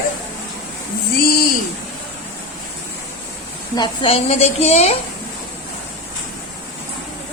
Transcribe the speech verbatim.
जी। Next line में देखिए,